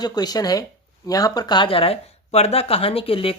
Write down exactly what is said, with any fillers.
जो क्वेश्चन है यहाँ पर कहा जा रहा है पर्दा कहानी के लेखक